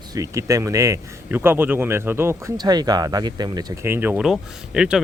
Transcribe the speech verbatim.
수 있기 때문에 유가 보조금에서도 큰 차이가 나기 때문에 제 개인적으로 일 점